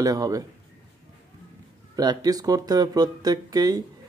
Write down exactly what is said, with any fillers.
হবে। প্র্যাকটিস করতে হবে প্রত্যেককেই।